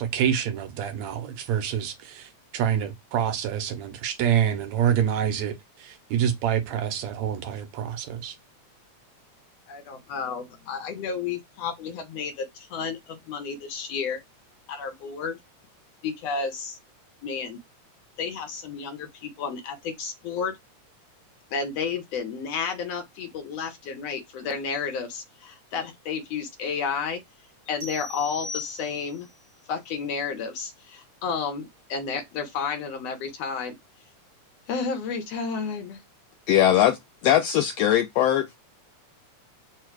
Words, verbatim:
application of that knowledge versus trying to process and understand and organize it. You just bypass that whole entire process. I don't know. I know we probably have made a ton of money this year at our board because, man, they have some younger people on the ethics board, and they've been nabbing up people left and right for their narratives that they've used A I, and they're all the same fucking narratives. Um, and they're, they're finding them every time. Every time. Yeah, that's, that's the scary part.